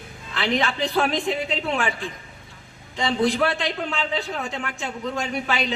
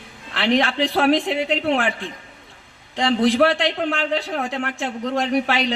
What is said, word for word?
आणि आपले स्वामी सेवेकरी पण वाढतील. तर भुजबळताई पण मार्गदर्शन होत्या मागच्या गुरुवारी मी पाहिलं.